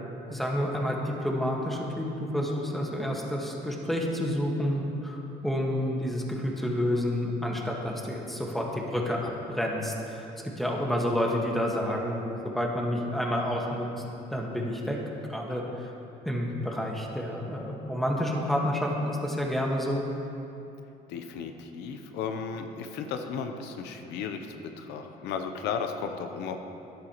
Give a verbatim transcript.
sagen wir einmal, diplomatische Typ. Du versuchst also erst das Gespräch zu suchen, um dieses Gefühl zu lösen, anstatt dass du jetzt sofort die Brücke abbrennst. Es gibt ja auch immer so Leute, die da sagen: „Sobald man mich einmal ausnutzt, dann bin ich weg.“ Gerade im Bereich der, äh, romantischen Partnerschaften ist das ja gerne so. Definitiv. Ähm, ich finde das immer ein bisschen schwierig zu betrachten. Also klar, das kommt auch immer